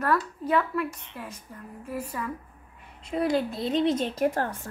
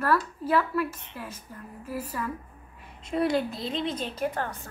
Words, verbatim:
yapmak istersem desem şöyle deri bir ceket alsam.